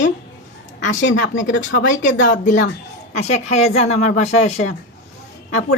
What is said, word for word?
আসেন, আপনাকে সবাইকে দাওয়াত দিলাম, এসে খাইয়ে যান আমার বাসায় এসে। আপু